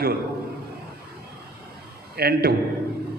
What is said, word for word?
N two